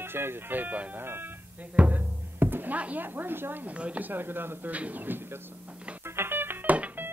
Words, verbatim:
Change the tape by now. Think they did? Not yet. We're enjoying it. No, I just had to go down to thirtieth Street to get some.